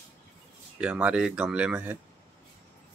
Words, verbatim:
ये हमारे एक गमले में है।